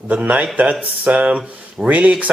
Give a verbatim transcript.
the night. That's um, really exciting.